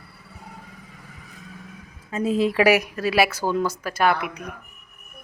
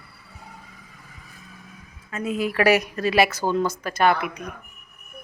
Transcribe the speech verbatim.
आणि ही इकडे रिलॅक्स होऊन मस्त चहा पिती.